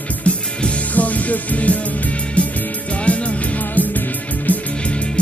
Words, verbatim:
Komm, gib mir